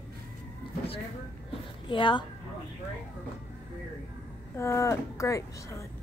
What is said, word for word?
Yeah. Uh, grapes.